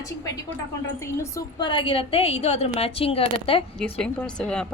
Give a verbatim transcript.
Matching petticoat ಹಾಕೊಂಡಿರುತ್ತೆ, ಇನ್ನು super ಆಗಿರುತ್ತೆ. ಇದು ಅದ್ರ ಮ್ಯಾಚಿಂಗ್ ಆಗುತ್ತೆ.